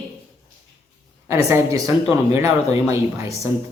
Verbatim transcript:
અરે સાહેબ જે સંતોનો મેળાવડો હતો એમાં એ ભાઈ સંત